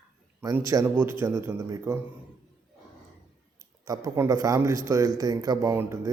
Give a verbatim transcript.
మంచి అనుభూతి చెందుతుంది మీకు. తప్పకుండా ఫ్యామిలీస్తో వెళ్తే ఇంకా బాగుంటుంది.